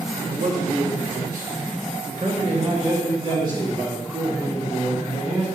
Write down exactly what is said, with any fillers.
What to do? Currently, not yet established about